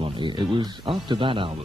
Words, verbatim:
It was after that album